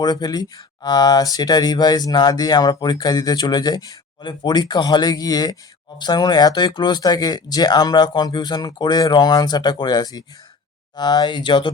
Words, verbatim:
করে ফেলি আর সেটা রিভাইজ না দিয়ে আমরা পরীক্ষা দিতে চলে যাই। ফলে পরীক্ষা হলে গিয়ে অপশানগুলো এতই ক্লোজ থাকে যে আমরা কনফিউশন করে রং আনসারটা করে আসি। তাই যত